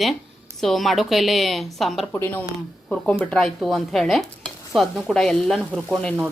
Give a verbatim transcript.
So ಮಾಡೋ ಕೈಲೇ ಸಾಂಬಾರು ಪುಡಿನೂ ಹುರ್ಕೊಂಡ್ಬಿಟ್ರಾಯ್ತು ಅಂಥೇಳಿ ಸೊ ಅದನ್ನು ಕೂಡ ಎಲ್ಲನೂ ಹುರ್ಕೊಂಡೆ ನೋಡಿ.